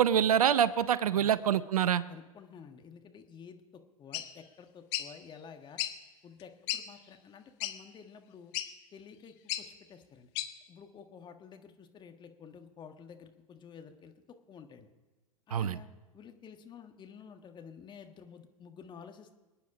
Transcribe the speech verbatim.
కొని వెళ్లారా? లేకపోతే అక్కడికి వెళ్లాక కనుక్కున్నారా? కనుక్కుంటున్నానండి. ఎందుకంటే ఏది తక్కువ, ఎక్కడ తక్కువ, ఎలాగా ఫుడ్ ఎక్కడ ఇప్పుడు మా ఫ్రెండ్ అంటే కొంతమంది ఎళ్ళినప్పుడు తెలియక ఎక్కువ ఖర్చు పెట్టేస్తారండి. ఇప్పుడు ఒక హోటల్ దగ్గర చూస్తే రేట్లు ఎక్కువుంటాయి. ఇంకో హోటల్ దగ్గరికి కొంచెం ఎదరికెళ్తే తక్కువుంటాయండి. అలాగా అవునండి. వీళ్ళకి తెలిసినోళ్ళు ఎళ్ళినోళ్ళు ఉంటారు కదండీ! నేను ఇద్దరు ముద్ ముగ్గురిని ఆలోచిస్